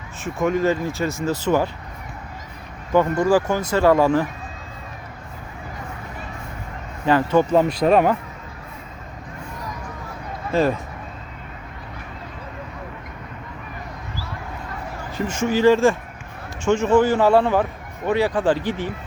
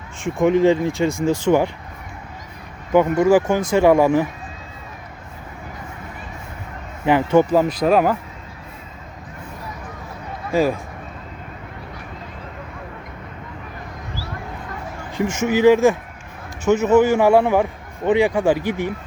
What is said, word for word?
Şu kolilerin içerisinde su var. Bakın burada konser alanı. Yani toplamışlar ama. Evet. Şimdi şu ileride çocuk oyun alanı var. Oraya kadar gideyim.